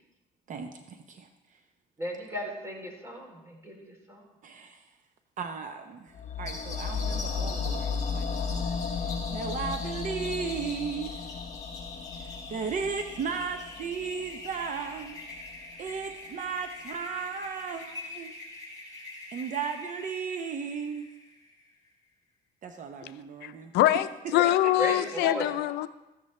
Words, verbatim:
Thank you, thank you. Then you got to sing your song and give your song. Um, all right, so I don't remember all the words, but now I believe that it's my season, it's my time, and I believe. That's all I remember right now. Breakthroughs in the room.